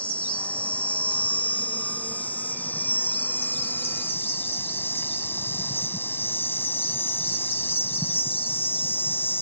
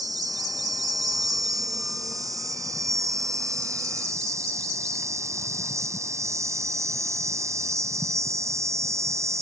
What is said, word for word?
(no speech)